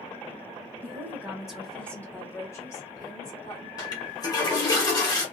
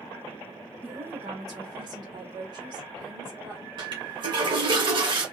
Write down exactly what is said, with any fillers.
The overgarments were fastened by brooches, pins, buttons.